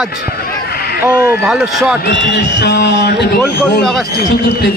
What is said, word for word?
ও ভালো শট, গোল করলো আগাস্টিন।